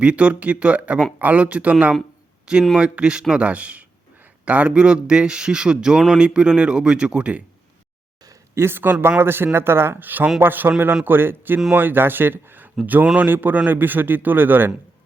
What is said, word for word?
বিতর্কিত এবং আলোচিত নাম চিন্ময় কৃষ্ণ দাস। তার বিরুদ্ধে শিশু যৌন নিপীড়নের অভিযোগ ওঠে। ইসকন বাংলাদেশের নেতারা সংবাদ সম্মেলন করে চিন্ময় দাসের যৌন নিপীড়নের বিষয়টি তুলে ধরেন